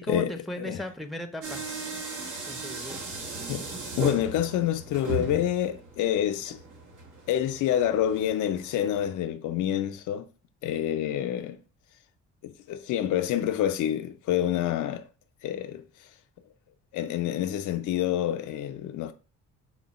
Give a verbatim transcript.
¿Cómo te fue en esa primera etapa con tu bebé? Bueno, el caso de nuestro bebé es, él sí agarró bien el seno desde el comienzo. eh, siempre, siempre fue así. Fue una, eh, en, en- en ese sentido, él nos